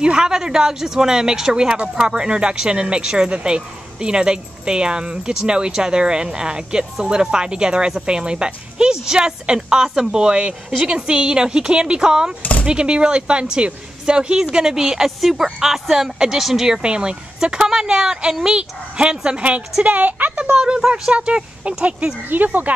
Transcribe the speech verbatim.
If you have other dogs, just want to make sure we have a proper introduction and make sure that they, you know, they they um, get to know each other and uh, get solidified together as a family. But he's just an awesome boy. As you can see, you know, he can be calm, but he can be really fun too. So he's going to be a super awesome addition to your family. So come on down and meet Handsome Hank today at the Baldwin Park Shelter and take this beautiful guy.